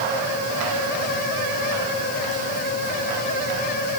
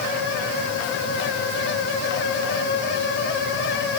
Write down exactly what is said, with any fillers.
(no speech)